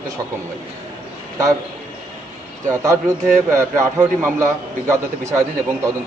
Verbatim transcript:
সক্ষম হয়। তার তার বিরুদ্ধে প্রায় আঠারোটি মামলা বিজ্ঞ আদালতে বিচারাধীন এবং তদন্ত